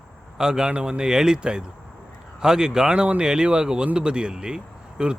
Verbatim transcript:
ಆ ಗಾಣವನ್ನು ಎಳೀತಾ ಇದ್ರು. ಹಾಗೆ ಗಾಣವನ್ನು ಎಳೆಯುವಾಗ ಒಂದು ಬದಿಯಲ್ಲಿ ಇವರು